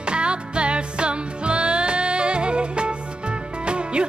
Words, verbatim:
out there someplace. You